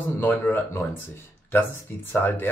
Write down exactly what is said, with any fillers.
neunhundertneunzig. Das ist die Zahl der